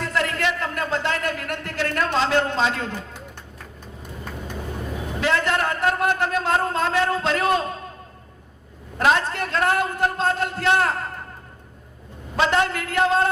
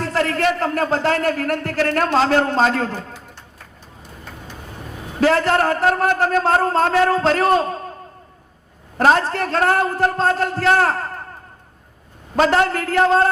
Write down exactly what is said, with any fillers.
તરીકે તમને બધાને વિનંતી કરીને મામેરું માંગ્યું હતું. બે હજાર સત્તર માં તમે મારું મામેરું ભર્યું. રાજકીય ઘણા ઉથલ પાથલ થયા. બધા મીડિયા વાળા